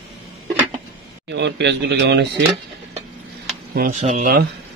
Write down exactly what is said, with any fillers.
और পেঁয়াজগুলো কেমন হয়েছে মাশাআল্লাহ।